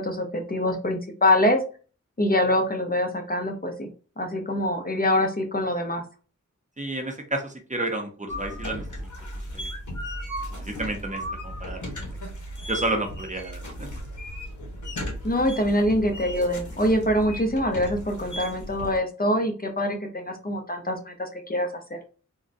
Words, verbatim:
tus objetivos principales y ya luego que los vayas sacando, pues sí, así como iría ahora sí con lo demás. Sí, en ese caso sí quiero ir a un curso, ahí sí lo necesito, sí, sí también tenés que comparar. Yo solo no podría, la verdad. No, y también alguien que te ayude. Oye, pero muchísimas gracias por contarme todo esto y qué padre que tengas como tantas metas que quieras hacer.